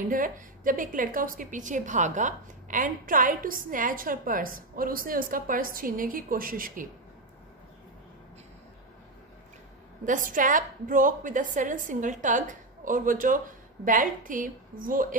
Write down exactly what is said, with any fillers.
जब एक लड़का उसके पीछे भागा and try to snatch her purse, और उसने उसका पर्स छीनने की कोशिश की. The strap broke with a sudden single टग, और वो जो बेल्ट थी वो